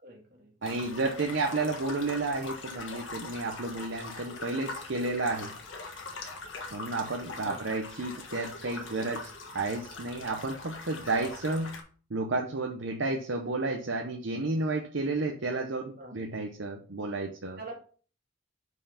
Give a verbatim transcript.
आणि जर त्यांनी आपल्याला बोलवलेलं आहे तर त्यांनी त्यांनी आपलं मूल्यांकन पहिलेच केलेलं आहे, म्हणून आपण घाबरायची त्यात काही गरज आहेच नाही. आपण फक्त जायचं, लोकांसोबत भेटायचं, बोलायचं आणि ज्यांनी इन्व्हाईट केलेलं आहे त्याला जाऊन हां. भेटायचं, बोलायचं. त्याला